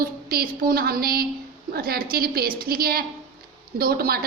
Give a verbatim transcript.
teaspoon हमने red chilli paste लिया है, दो टमाटर